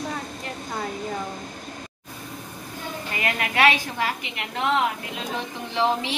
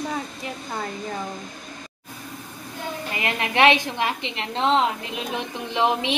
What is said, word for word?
Bakit ayaw? Ayan na guys, yung aking ano, nilulutong lomi.